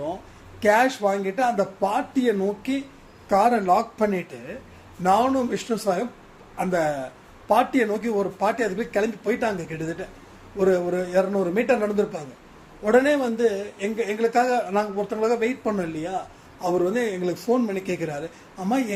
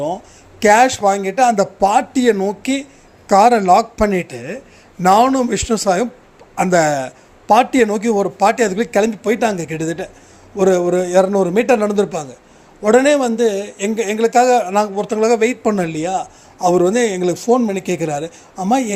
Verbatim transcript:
Cash வாங்கிட்டு அந்த பார்ட்டியை நோக்கி காரை லாக் பண்ணிவிட்டு நானும் விஷ்ணு சாயும் அந்த பார்ட்டியை நோக்கி ஒரு பார்ட்டி அதுக்குள்ளே கிளம்பி போயிட்டாங்க. கிட்டத்தட்ட ஒரு ஒரு இரநூறு மீட்டர் நடந்திருப்பாங்க. உடனே வந்து எங்கள் எங்களுக்காக நாங்கள் ஒருத்தவங்களுக்காக வெயிட் பண்ணோம் இல்லையா, அவர் வந்து எங்களுக்கு ஃபோன் பண்ணி கேட்குறாரு, அம்மா